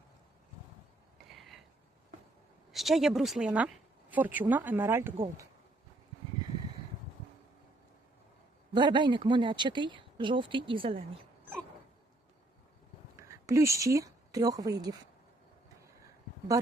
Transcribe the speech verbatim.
Ще є бруслина Fortuna Emerald Gold. Вербейник монетчатий, жовтий і зелений. Плющі трьох видів.